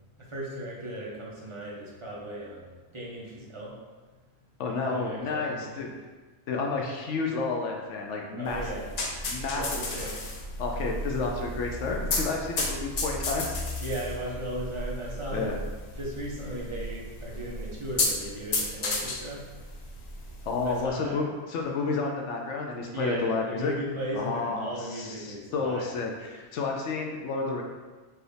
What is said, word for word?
The first director that comes to mind is probably uh, Damien Chazelle. Oh no, oh, nice, dude. Dude, I'm a huge La La Land fan, like oh, massive, yeah. massive. Okay, this is off to a great start because I've seen the movie twenty times. Yeah, I watched it all the time. I saw yeah. it just recently. They are doing a tour where they do it in orchestra. Oh, well, so the, movie, so the movie's on in the background and he's playing yeah, the live music? Oh, so sick. So I've seen Lord of the Rings.